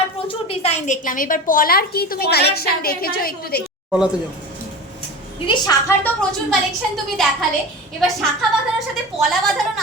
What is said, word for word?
প্রচুর ডিজাইন দেখলাম, এবার পলার কি তুমি কালেকশন দেখেছো একটু দেখ। পলাতে যাও দিদি, শাখার তো প্রচুর কালেকশন তুমি দেখালে, এবার শাখা বাঁধানোর সাথে পলা বাঁধানো